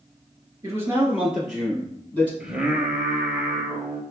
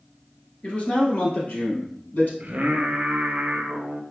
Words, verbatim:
It was now the month of June. That